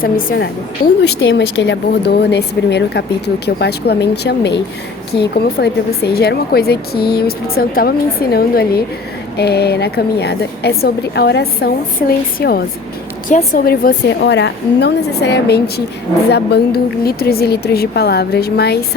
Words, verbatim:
missionária. Um dos temas que ele abordou nesse primeiro capítulo que eu particularmente amei, que, como eu falei pra vocês, já era uma coisa que o Espírito Santo estava me ensinando ali é, na caminhada, é sobre a oração silenciosa, que é sobre você orar não necessariamente desabando litros e litros de palavras, mas